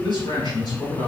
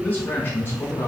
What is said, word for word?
This branch means